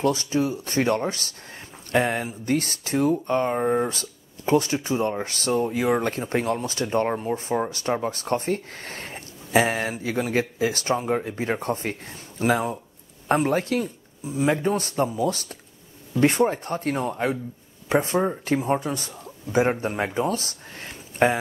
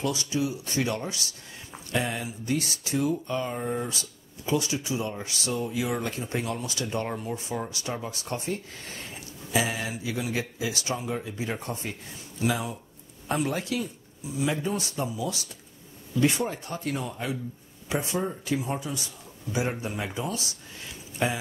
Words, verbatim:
close to three dollars, and these two are close to two dollars. So you're like you know paying almost a dollar more for Starbucks coffee, and you're gonna get a stronger, a bitter coffee. Now, I'm liking McDonald's the most. Before I thought you know I would prefer Tim Hortons better than McDonald's.